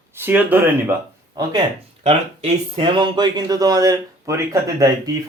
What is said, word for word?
Sure ধরে নিবা, ওকে? কারণ এই সেম অঙ্কই কিন্তু তোমাদের পরীক্ষাতে দেয়, পি